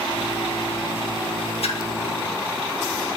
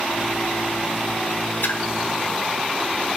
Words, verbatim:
(no speech)